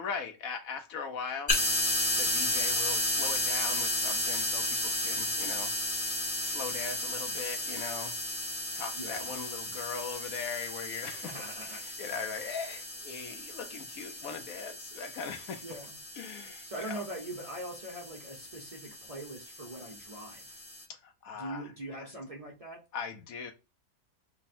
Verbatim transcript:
Right. A- after a while, the D J will slow it down with something so people can, you know, slow dance a little bit, you know, talk to that one little girl over there where you're, you know, like, hey, hey, you're looking cute, want to dance, that kind of thing. Yeah. So I don't know about you, but I also have like a specific playlist for when I drive. Uh, do, you, do you have something like that? I do.